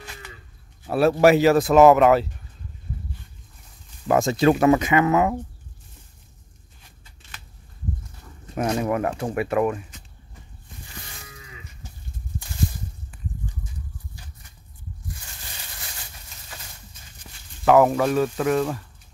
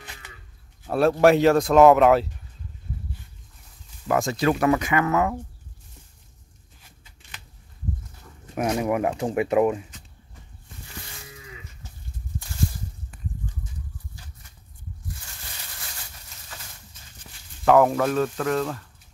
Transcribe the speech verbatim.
lớp bây giờ tôi slo rồi bà sẽ chụp tao mà khăm máu mà nên còn đã thùng petro này tòng đó lừa trưa